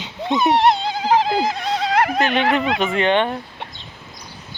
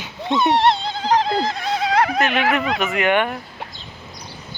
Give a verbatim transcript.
Delirdi bu kız ya.